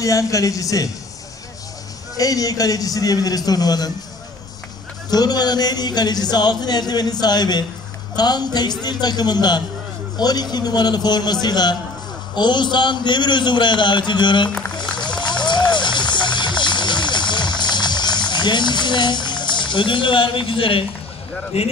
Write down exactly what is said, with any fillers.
Yan kalecisi. En iyi kalecisi diyebiliriz turnuvanın. Turnuvanın en iyi kalecisi, altın eldivenin sahibi, Tan Tekstil takımından on iki numaralı formasıyla Oğuzhan Demiröz'ü buraya davet ediyorum. Kendisine ödülünü vermek üzere